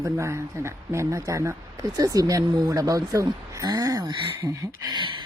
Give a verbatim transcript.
เป็นว่าขนาดแมนเนาะจ้าเนาะคือซื้อสีแมนมูนะบางส่งอ้าว